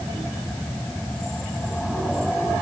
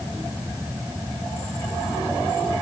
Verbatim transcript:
(no speech)